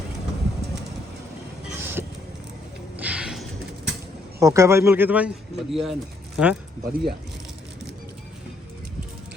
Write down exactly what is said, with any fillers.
okay ਬਾਈ ਮਲਕੀਤ ਬਾਈ ਵਧੀਆ ਹੈ ਵਧੀਆ